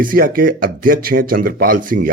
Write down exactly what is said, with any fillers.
Asia के अध्यक्ष हैं चंद्रपाल सिंह